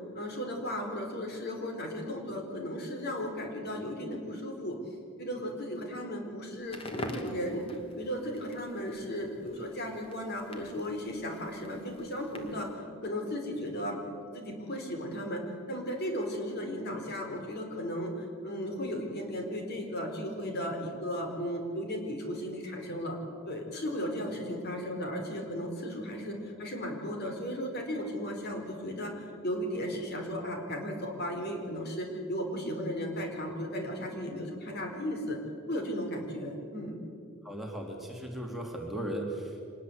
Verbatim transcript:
嗯，说的话或者做的事或者哪些动作，可能是让我感觉到有一点点不舒服，觉得和自己和他们不是同一种人，觉得自己和他们是比如说价值观呐、或者说一些想法是完全不相同的，可能自己觉得自己不会喜欢他们。那么在这种情绪的引导下，我觉得可能嗯会有一点点对这个聚会的一个嗯有一点抵触心理产生了。对，是会有这样的事情发生的，而且可能次数还是还是蛮多的。所以说在这种情况下，我就觉得有一点是想说啊，赶快走吧，因为可能是有我不喜欢的人在场，我觉得再聊下去也没有什么太大的意思，会有这种感觉。嗯。好的，好的。其实就是说，很多人